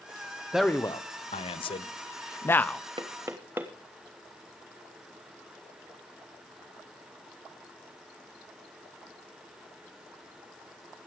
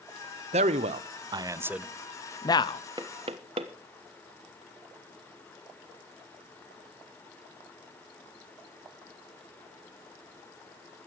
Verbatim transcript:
Very well, I answered. Now.